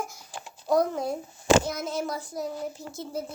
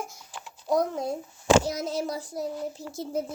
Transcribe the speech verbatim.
olmayın. Yani en başlarında Pink'in dediği